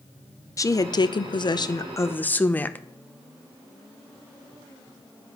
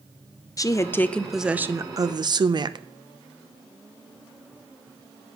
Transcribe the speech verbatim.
She had taken possession of the sumac.